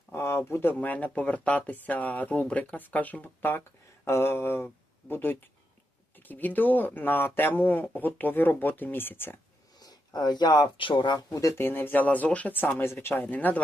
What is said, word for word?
буде в мене повертатися рубрика, скажімо так. Будуть такі відео на тему готові роботи місяця. Я вчора у дитини взяла зошит, самий звичайний, на